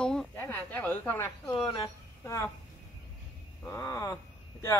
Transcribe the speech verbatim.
Trái nè, trái bự không nè, ưa nè, thấy không? Đó, thấy chưa?